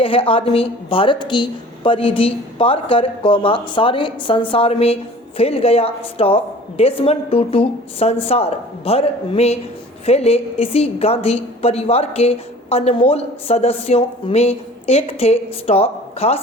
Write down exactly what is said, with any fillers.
यह आदमी भारत की परिधि पार कर कौमा सारे संसार में फैल गया। स्टॉप डेसमंड टुटू संसार भर में फैले इसी गांधी परिवार के अनमोल सदस्यों में एक थे। स्टॉप खास